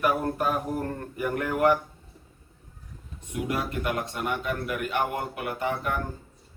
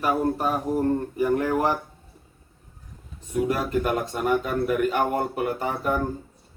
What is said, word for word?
Tahun-tahun yang lewat sudah kita laksanakan dari awal peletakan